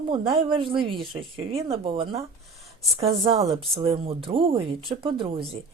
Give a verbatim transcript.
Тому найважливіше, що він або вона сказали б своєму другові чи подрузі.